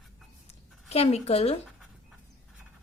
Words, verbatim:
chemical